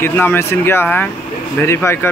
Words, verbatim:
कितना मशीन गया है वेरीफाई कर